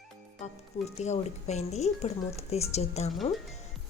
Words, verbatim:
పప్పు పూర్తిగా ఉడికిపోయింది. ఇప్పుడు మూత తీసి చూద్దాము.